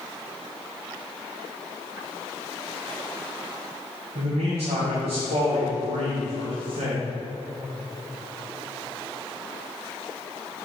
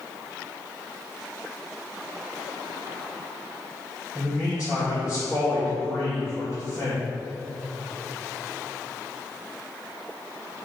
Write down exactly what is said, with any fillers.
In the meantime, it was folly to breathe or to think.